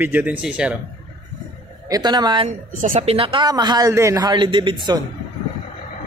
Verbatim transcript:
Video din si Shero. Ito naman, isa sa pinakamahal din Harley Davidson.